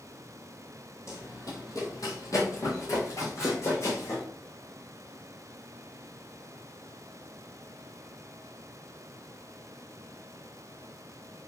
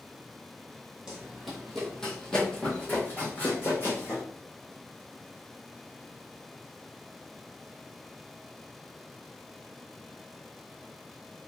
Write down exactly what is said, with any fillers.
(no speech)